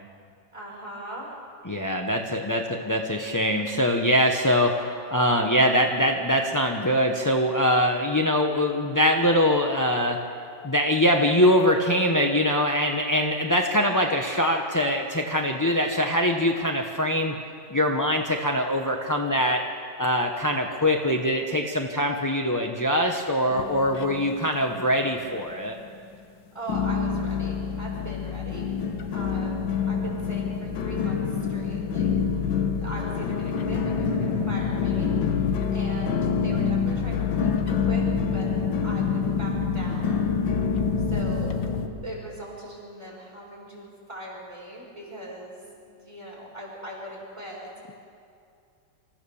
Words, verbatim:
Uh-huh. Yeah, that's a that's a that's a shame. So yeah, so uh, yeah, that that that's not good. So uh, you know uh, that little uh, that yeah, but you overcame it, you know, and and that's kind of like a shock to to kind of do that. So how did you kind of frame your mind to kind of overcome that uh, kind of quickly? Did it take some time for you to adjust, or or were you kind of ready for it? Oh, I was ready. I've been ready. Um, I've been saying for three months straight, like, I was either gonna quit or they were gonna fire me. And they would never try to make me quit, but I wouldn't back down. So it resulted in them having to fire me because, you know, I, I wouldn't quit.